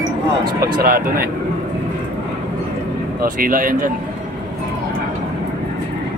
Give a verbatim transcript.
Tapos pagsarado na eh. Tapos hila yan dyan.